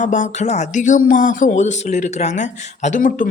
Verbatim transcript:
சஹாபாக்களை அதிகமாக ஓத சொல்லியிருக்கிறாங்க. அது மட்டும்